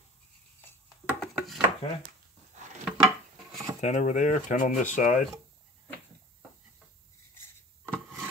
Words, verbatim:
Okay. ten over there, ten on this side.